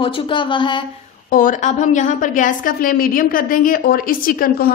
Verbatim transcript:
हो चुका हुआ है और अब हम यहाँ पर गैस का फ्लेम मीडियम कर देंगे और इस चिकन को हम